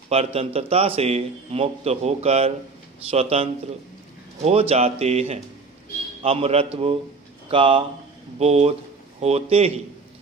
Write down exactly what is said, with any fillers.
परतंत्रता से मुक्त होकर स्वतंत्र हो जाते हैं। अमरत्व का बोध होते ही